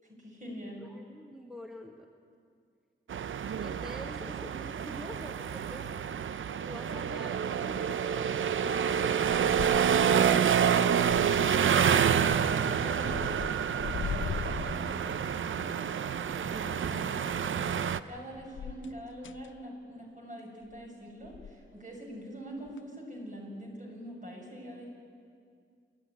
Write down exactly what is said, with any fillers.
Qué genial. Un morondo. Y entonces es muy curioso porque tú, tú vas allá y ves cada región, cada lugar, una, una forma distinta de decirlo, aunque debe ser incluso más confuso que en la- dentro del mismo país se diga